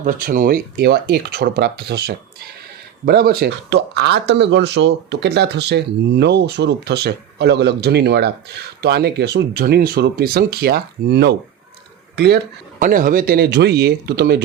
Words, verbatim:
પ્રચ્છન્ન હોય એવા એક છોડ પ્રાપ્ત થશે, બરાબર છે। તો આ તમે ગણશો તો કેટલા થશે? નવ સ્વરૂપ થશે અલગ અલગ જનીનવાળા, તો આને કહેશું જનીન સ્વરૂપની સંખ્યા નવ। ક્લિયર? અને હવે તેને જોઈએ તો તમે